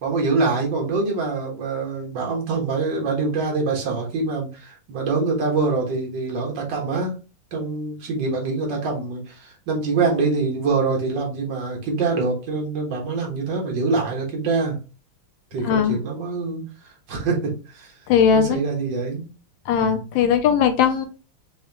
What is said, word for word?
bà có giữ lại. Còn nếu như mà bà, bà âm thầm bà, bà điều tra thì bà sợ khi mà bà đỡ người ta vừa rồi thì thì lỡ người ta cầm á. Trong suy nghĩ bà nghĩ người ta cầm năm chỉ quen đi thì vừa rồi thì làm gì mà kiểm tra được, cho nên bà mới làm như thế, bà giữ lại rồi kiểm tra thì câu À, chuyện nó mới thì à, mới nói, xảy ra như vậy. à, thì nói chung là trong